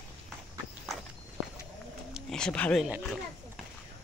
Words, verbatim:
এসে ভালোই লাগলো।